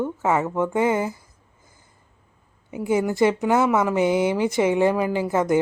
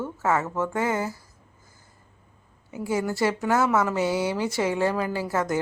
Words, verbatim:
కాకపోతే ఇంకెన్ని చెప్పినా మనం ఏమీ చేయలేమండి. ఇంకా